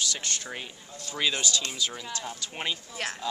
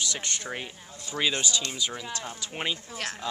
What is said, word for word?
six straight. Three of those teams are in the top twenty. Yeah.